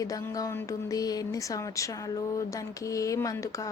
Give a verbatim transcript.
విధంగా ఉంటుంది, ఎన్ని సంవత్సరాలు, దానికి ఏ మందు కావాలి,